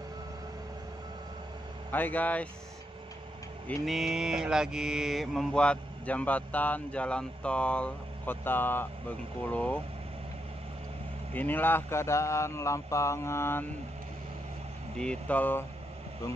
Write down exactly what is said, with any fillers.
Hai guys, ini lagi membuat jembatan jalan tol Kota Bengkulu. Inilah keadaan lampangan di tol